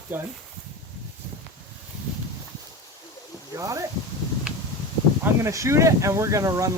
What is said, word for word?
Done. Got it. I'm gonna shoot it and we're gonna run.